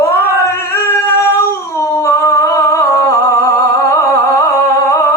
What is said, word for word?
الله